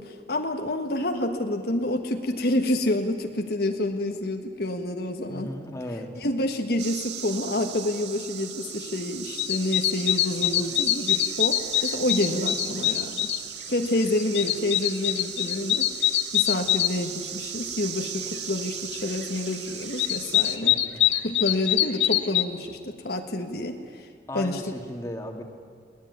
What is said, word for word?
Ama onu da her hatırladığımda o tüplü televizyonda, tüplü televizyonda izliyorduk ya onları o zaman. Evet. Yılbaşı gecesi fonu, arkada yılbaşı gecesi şeyi işte neyse yıldızlı yıldızlı bir fon. Mesela o gelir aklıma yani. Ve teyzemin evi, teyzemin evi böyle misafirliğe gitmişiz. Yılbaşı kutlanıyor işte çerez merez yiyoruz vesaire. Kutlanıyor dedim de toplanılmış işte tatil diye. Aynı ben işte, şekilde abi.